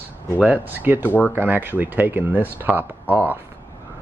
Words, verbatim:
Let's get to work on actually taking this top off.